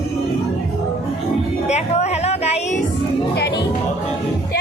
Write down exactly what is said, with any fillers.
দেখো, hello guys, teddy